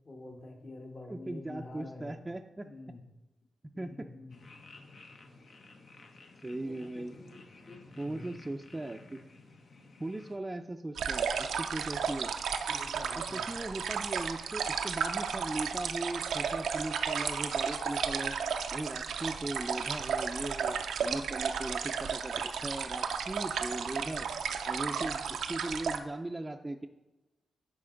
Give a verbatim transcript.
वो बोलता है कि अरे बाबू ये फिर जात बिहार है। पूछता है। हम्म। हम्म। सही है भाई। वो मतलब सोचता है कि पुलिस वाला ऐसा सोचता है, उसकी सोच ऐसी है। और सच में वो होता भी है, उसके उसके बाद में सब नेता हो, छोटा पुलिस वाला हो, बड़े पुलिस वाला हो, भाई राजपूत हो, लोधा हो, ये हो, अमुक अमुक हो, फिर पता चलता है अच्छा राजपूत हो, लोधा। और वो फिर उसके लिए एग्जाम भी लगाते हैं कि